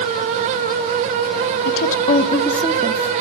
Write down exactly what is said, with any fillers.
I touched point with the surface.